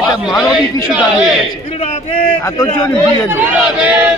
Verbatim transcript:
মানবিক ইস্যু দাঁড়িয়ে গেছে, এতজন বিএলও